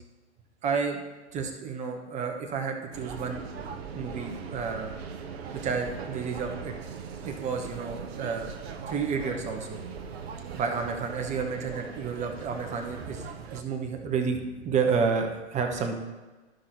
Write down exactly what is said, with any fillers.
I just, you know, uh, if I had to choose one movie, uh, which I this is a, it, it was, you know, uh, Three Idiots also by Amir Khan. As you have mentioned that you love Amir Khan, his, his movie really ge- uh, have some